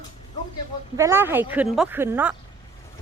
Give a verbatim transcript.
เวลาให้ขึ้นบ่ขึ้นเนาะ